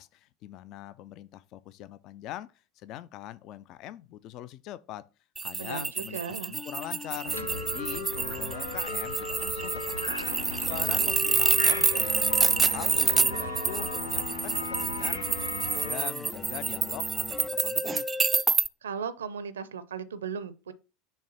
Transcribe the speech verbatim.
di mana pemerintah fokus jangka panjang, sedangkan U M K M butuh solusi cepat. Benar Kadang juga. komunikasinya kurang lancar, jadi kebutuhan U M K M tidak langsung terpatah. Suara fasilitator sebagai pemimpin hal bisa membantu untuk menyatukan kepentingan dan juga menjaga dialog agar tetap produktif. Kalau komunitas lokal itu belum